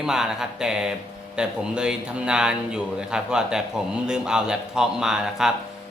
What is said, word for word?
มานะครับแต่แต่ผมเลยทำงานอยู่นะครับเพราะว่าแต่ผมลืมเอาแล็ปท็อปมานะครับ